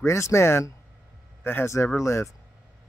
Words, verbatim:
greatest man that has ever lived.